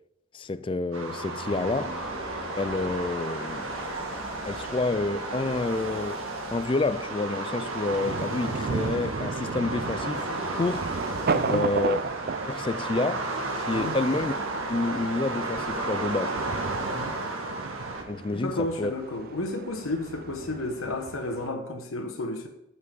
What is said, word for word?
cette, euh, cette I A-là, elle, euh, elle soit euh, in- euh, inviolable, tu vois, dans le sens où, euh, t'as vu, il créerait un système défensif pour, euh, pour cette I A qui est elle-même une, une I A défensive, quoi, de base. Donc je me dis que ça D'accord, je suis pourrait être. d'accord. Oui, c'est possible, c'est possible et c'est assez raisonnable comme si- solution.